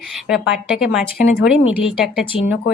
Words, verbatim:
এবার পাটটাকে মাঝখানে ধরে মিডিলটা একটা চিহ্ন করে